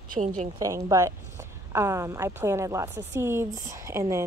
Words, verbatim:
changing thing, but um, I planted lots of seeds, and then